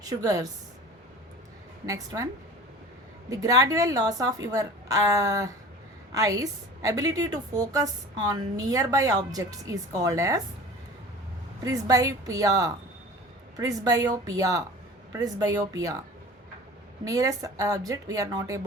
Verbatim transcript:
sugars. Next one, the gradual loss of your uh, eyes ability to focus on nearby objects is called as presbyopia. Presbyopia. Presbyopia. Nearest object we are not able